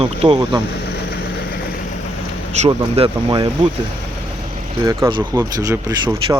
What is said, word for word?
Хто там, що там, де там має бути, то я кажу, хлопці, вже прийшов час.